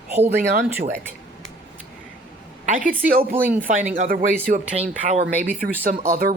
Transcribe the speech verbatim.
holding on to it. I could see Opaline finding other ways to obtain power, maybe through some other